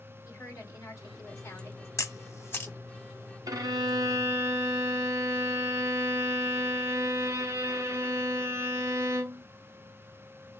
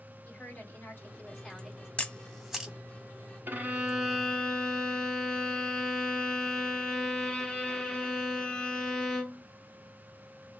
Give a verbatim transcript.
He heard an inarticulate sound in his